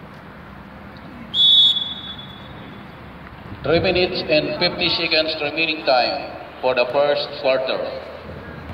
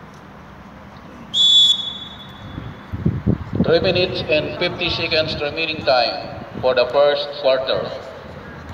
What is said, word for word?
Three minutes and fifty seconds remaining time for the first quarter.